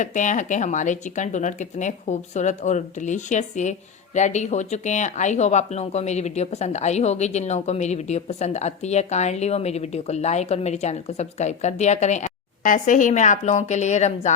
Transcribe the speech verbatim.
सकते हैं कि हमारे चिकन डोनट कितने खूबसूरत और डिलीशियस ये रेडी हो चुके हैं। आई होप आप लोगों को मेरी वीडियो पसंद आई होगी। जिन लोगों को मेरी वीडियो पसंद आती है काइंडली वो मेरी वीडियो को लाइक और मेरे चैनल को सब्सक्राइब कर दिया करें। ऐसे ही मैं आप लोगों के लिए रमज़ान